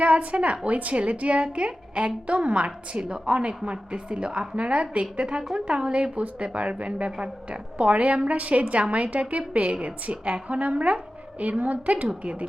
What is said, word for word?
আছে না ওই ছেলেটিকে একদম মারছিল, অনেক মারতেছিল। আপনারা দেখতে থাকুন তাহলেই বুঝতে পারবেন ব্যাপারটা। পরে আমরা সেই জামাইটাকে পেয়ে গেছি, এখন আমরা এর মধ্যে ঢুকিয়ে দিই।